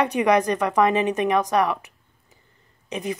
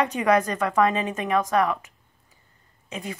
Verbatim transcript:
back to you guys if I find anything else out. If you